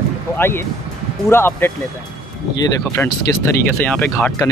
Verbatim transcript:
तो आइए पूरा अपडेट लेते हैं। ये देखो फ्रेंड्स किस तरीके से यहाँ पे घाट का